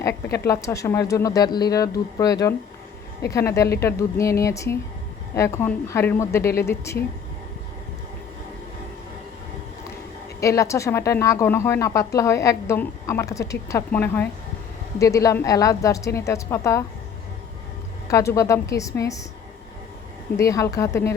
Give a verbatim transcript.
এক প্যাকেট লাচ্ছা সেমাইয়ের জন্য দেড় লিটার দুধ প্রয়োজন। এখানে দেড় লিটার দুধ নিয়ে নিয়েছি, এখন হাঁড়ির মধ্যে ঢেলে দিচ্ছি। এই লাচ্ছা সেমাইটা না ঘন হয় না পাতলা হয়, একদম আমার কাছে ঠিকঠাক মনে হয়। দিয়ে দিলাম এলাচ, দারচিনি, তেজপাতা, কাজু বাদাম, কিশমিশ দিয়ে হালকা হাতে নেড়ে